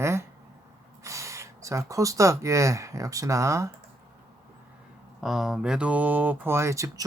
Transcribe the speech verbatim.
네. 자, 코스닥 예 역시나 어, 매도 포화에 집중.